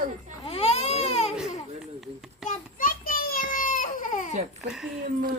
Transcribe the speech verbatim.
చెక్క తీయమ్మా